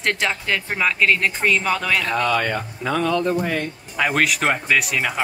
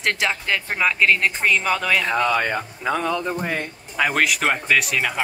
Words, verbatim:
deducted for not getting the cream all the way. Oh yeah, not all the way. I wish to have this in a